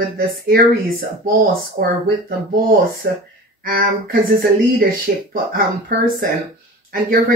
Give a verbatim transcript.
with this Aries boss or with the boss, um, because it's a leadership um, person, and you're going